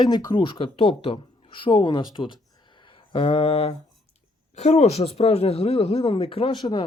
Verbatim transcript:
Чайник кружка. Тобто, що у нас тут? Е, хороша справжня глина, не крашена.